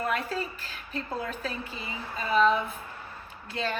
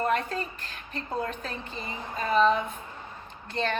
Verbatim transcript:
I think people are thinking of gas